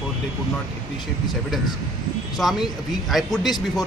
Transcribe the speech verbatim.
they could not appreciate this evidence. So I mean, we, I put this before